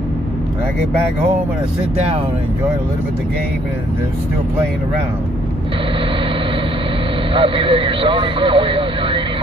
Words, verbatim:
When I get back home and I sit down and enjoy a little bit of the game, and they're still playing around. I'll be there. You're solid.